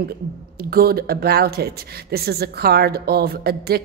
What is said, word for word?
good about it. This is a card of addiction.